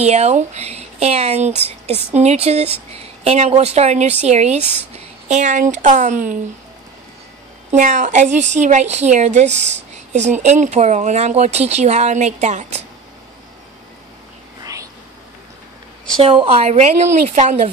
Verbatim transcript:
video, and it's new to this, and I'm going to start a new series. And um, now, as you see right here, this is an end portal, and I'm going to teach you how to make that. So I randomly found a